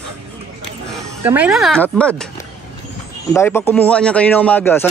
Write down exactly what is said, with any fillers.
Kamay na nga. Not bad. Ang dahil pang kumuha niya kanina umaga.